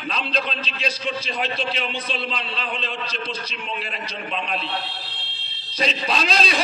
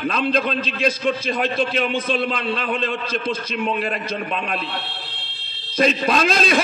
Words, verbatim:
নাম যখন জিজ্ঞেস করছে হয়তো কেউ মুসলমান না হলে হচ্ছে পশ্চিমবঙ্গের একজন বাঙালি। সেই বাঙালি